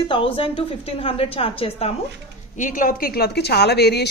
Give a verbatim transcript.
Thousand to fifteen hundred charge చేస్తాము. ఈ cloth కి ఈ క్లాత్ కి చాలా వేరియేషన్